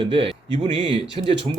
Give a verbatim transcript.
근데 이분이 현재 정부